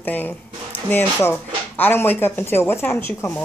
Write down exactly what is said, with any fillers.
thing. Then so I didn't wake up until, what time did you come over?